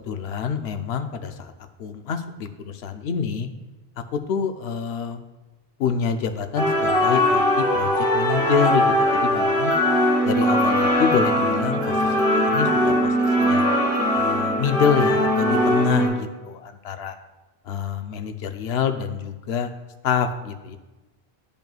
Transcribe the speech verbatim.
Kebetulan memang pada saat aku masuk di perusahaan ini, aku tuh, eee, punya jabatan sebagai I T project manager gitu. Jadi memang dari awal itu boleh dibilang posisiku ini sudah posisi yang, eee, middle ya atau di tengah gitu antara, eee, manajerial dan juga staff gitu.